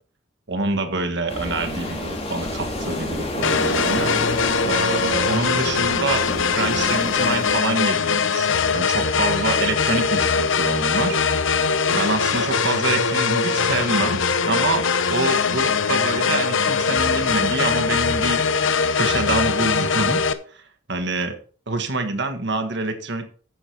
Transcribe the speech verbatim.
Onun da böyle önerdiği bir bana kattığı bir grup olduğunu düşünüyorum. Eee, onun dışında French seventy nine falan geliyor mesela. Yani çok fazla elektronik müzik yapıyor onlar. Ben aslında çok fazla elektronik müzik sevmem ama o grupta böyle yani kimsenin bilmediği ama benim bir köşeden bulduğum hani hoşuma giden nadir elektronik